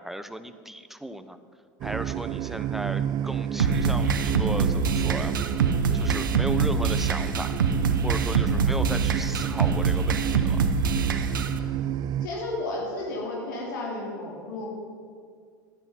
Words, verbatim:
还是说你抵触呢？还是说你现在更倾向于一个怎么说呀？就是没有任何的想法，或者说就是没有再去思考过这个问题了？其实我自己会偏向于某路，